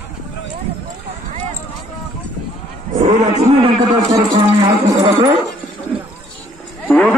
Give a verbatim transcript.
శ్రీ లక్ష్మీ వెంకటేశ్వర స్వామి ఆశీస్సులతో